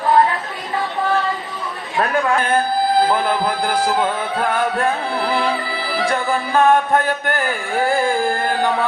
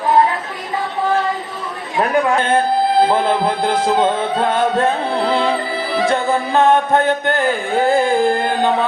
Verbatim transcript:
धन्यवाद। बलभद्र सुभद्राभ्यां जगन्नाथायते नमः।